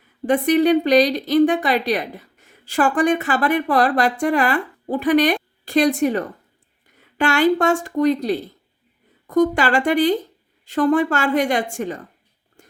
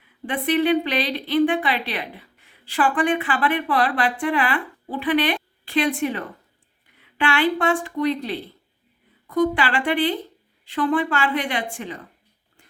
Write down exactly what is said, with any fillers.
The children played in the courtyard. সকালের খাবারের পর বাচ্চারা উঠানে খেলছিল। Time passed quickly. খুব তাড়াতাড়ি সময় পার হয়ে যাচ্ছিল।